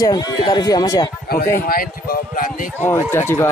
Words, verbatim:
Kita review Mas ya. Oke. Okay. Yang lain dibawa plantik. Oh, sudah dibawa.